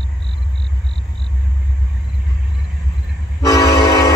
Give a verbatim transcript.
(no speech)